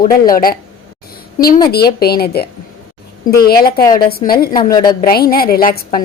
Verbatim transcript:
உடலோட நிம்மதியை பேணுது. இந்த ஏலக்காயோட ஸ்மெல் நம்மளோட பிரெயினை ரிலாக்ஸ் பண்ண